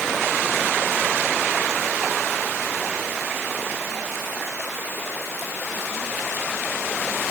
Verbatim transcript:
(no speech)